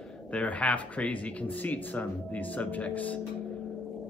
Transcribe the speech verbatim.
their half-crazy conceits on these subjects.